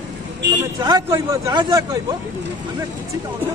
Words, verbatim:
तमे जहाँ कहब जहाँ जहाँ कहब आम कि